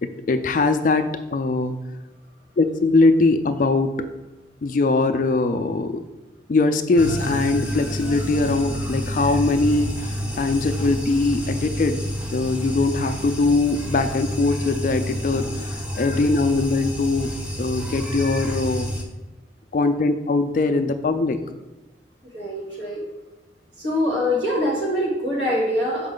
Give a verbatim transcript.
it, it has that uh, flexibility about your uh, your skills, and flexibility around like how many times it will be edited. Uh, you don't have to do back and forth with the editor every now and then to uh, get your uh, content out there in the public. Right, right. So, uh, yeah, that's a very good idea.